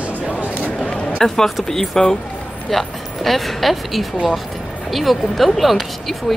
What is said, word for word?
Even wachten op Ivo. Ja, even, even Ivo wachten. Ivo komt ook langs. Ivo